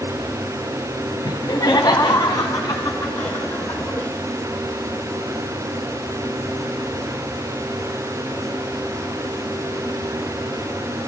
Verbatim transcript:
(no speech)